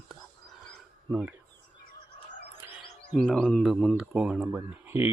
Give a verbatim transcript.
ನೋಡಿ ಇನ್ನೂ ಒಂದು ಮುಂದಕ್ಕೆ ಹೋಗೋಣ ಬನ್ನಿ. ಹೀಗೆ